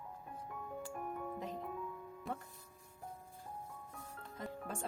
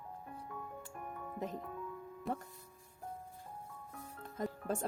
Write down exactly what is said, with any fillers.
दही, नमक, बस